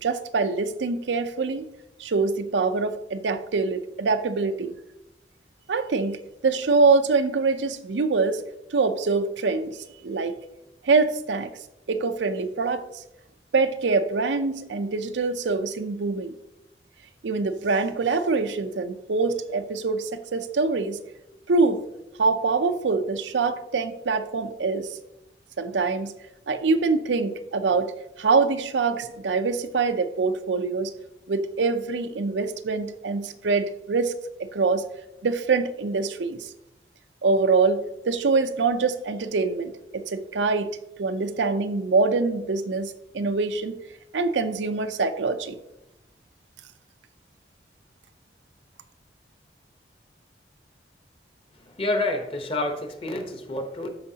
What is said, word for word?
just by listening carefully shows the power of adaptability. adaptability. I think the show also encourages viewers to observe trends like health snacks, eco friendly products, pet care brands, and digital servicing booming. Even the brand collaborations and post episode success stories prove how powerful the Shark Tank platform is. Sometimes I even think about how the sharks diversify their portfolios with every investment and spread risks across different industries. Overall, the show is not just entertainment, it's a guide to understanding modern business, innovation, and consumer psychology. You're right, the shark's experience is what truly